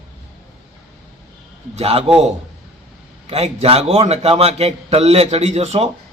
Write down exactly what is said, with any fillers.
જાગો, કંઈક જાગો, નકામાં ક્યાંક ટલ્લે ચડી જશો.